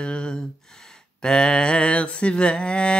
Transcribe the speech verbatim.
persever.